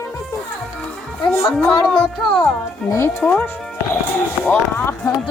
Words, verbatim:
Anne bak kar motor. Ne motor?